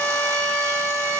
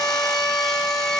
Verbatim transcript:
(no speech)